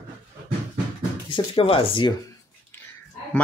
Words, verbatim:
Aqui você fica vazio.